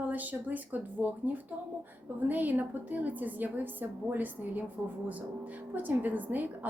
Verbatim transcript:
що близько двох днів тому в неї на потилиці з'явився болісний лімфовузол. Потім він зник,